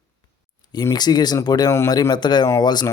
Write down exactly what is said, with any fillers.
ఈ మిక్సీకి వేసిన పొడి మరీ మెత్తగా అవ్వాల్సిన